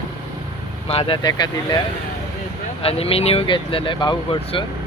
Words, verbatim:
माझा त्याका दिला आणि मी न्यू घेतलेलं आहे भाऊ कडसून.